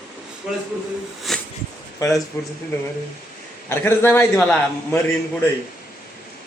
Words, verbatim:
पळसपूरचं तिथं मरीन. अरे खरंच नाही माहिती मला मरीन कुठे.